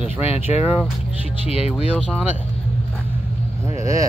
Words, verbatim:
This Ranchero, C T A wheels on it. Look at that.